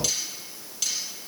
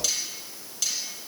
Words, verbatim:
(no speech)